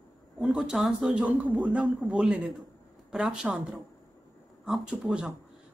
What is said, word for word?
उनको चांस दो, जो उनको बोलना है उनको बोल लेने दो, पर आप शांत रहो, आप चुप हो जाओ।